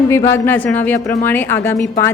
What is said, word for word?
વિભાગના જણાવ્યા પ્રમાણે આગામી પાંચ